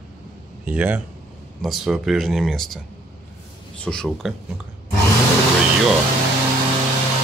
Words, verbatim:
я на свое прежнее место. Сушилка. Ну-ка. Ё!